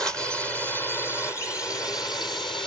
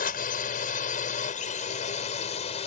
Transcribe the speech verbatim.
(no speech)